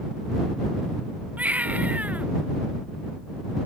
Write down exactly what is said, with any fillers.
(no speech)